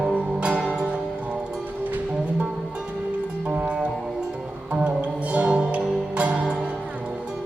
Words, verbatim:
(no speech)